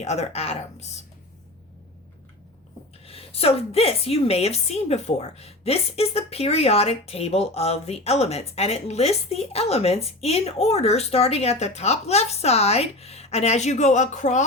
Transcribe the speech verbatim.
other atoms. So this you may have seen before. This is the periodic table of the elements, and it lists the elements in order starting at the top left side, and as you go across